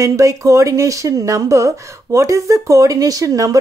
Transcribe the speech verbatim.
And by coordination number, what is the coordination number